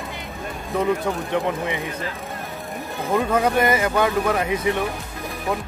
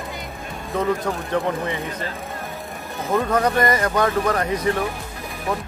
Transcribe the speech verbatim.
দৌল উৎসৱ উদযাপন হৈ আহিছে। সৰু থকাতে এবাৰ দুবাৰ আহিছিলোঁ।